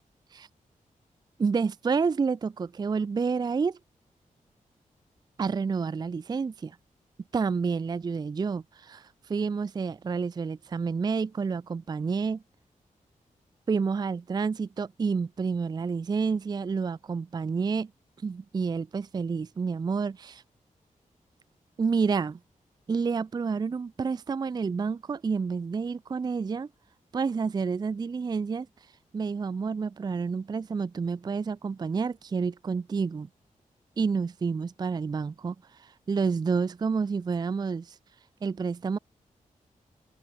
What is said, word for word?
Después le tocó que volver a ir a renovar la licencia. También le ayudé yo. Fuimos, se realizó el examen médico, lo acompañé, fuimos al tránsito, imprimió la licencia, lo acompañé y él pues feliz, mi amor. Mira, le aprobaron un préstamo en el banco y en vez de ir con ella, pues a hacer esas diligencias, me dijo, amor, me aprobaron un préstamo, tú me puedes acompañar, quiero ir contigo. Y nos fuimos para el banco, los dos como si fuéramos el préstamo.